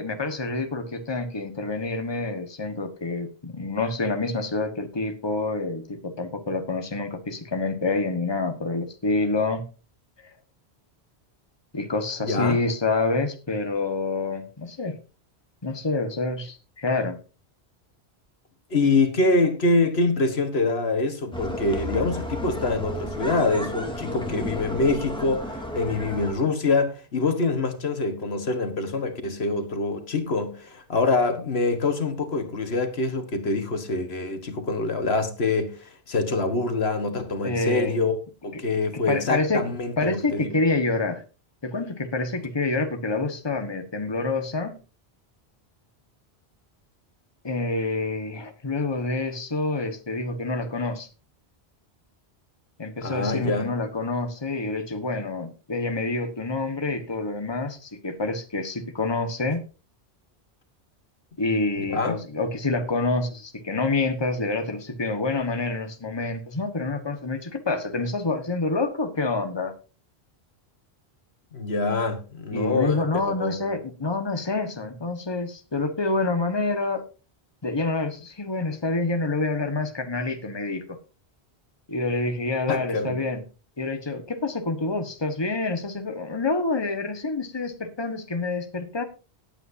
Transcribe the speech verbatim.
Me parece ridículo que yo tenga que intervenirme, siendo que no estoy en la misma ciudad que el tipo, el tipo tampoco lo conocí nunca físicamente a ella ni nada por el estilo, y cosas Ya. así, ¿sabes? Pero, no sé, no sé, o sea, es raro. ¿Y qué, qué, qué impresión te da eso? Porque, digamos, el tipo está en otra ciudad, es un chico que vive en México, Emi vive en Rusia, y vos tienes más chance de conocerla en persona que ese otro chico. Ahora, me causa un poco de curiosidad qué es lo que te dijo ese eh, chico cuando le hablaste, se ha hecho la burla, no te toma en Eh, serio, o qué fue pare- parece, exactamente lo que parece te que dijo. quería llorar. Te cuento que parece que quería llorar porque la voz estaba medio temblorosa. Eh, luego de eso, este, dijo que no la conoce. Empezó a Ah, decirme que no ya. la conoce y yo le he dicho, bueno, ella me dio tu nombre y todo lo demás, así que parece que sí te conoce, y, o, Ya. o que sí la conoces, así que no mientas, de verdad te lo estoy pidiendo de buena manera en estos momentos. No, pero no la conoces. Me ha dicho, ¿qué pasa? ¿Te me estás haciendo loco o qué onda? Ya. Y le digo, No, no, no es, pero. e- no, no es eso. Entonces, te lo pido de buena manera. De, ya no le hables. Sí, bueno, está bien, ya no le voy a hablar más, carnalito, me dijo. Y yo le dije, ya, Ah, dale, está caray. bien. Y yo le he dicho, ¿qué pasa con tu voz? ¿Estás bien? ¿Estás enfermo? No, eh, recién me estoy despertando, es que me desperté.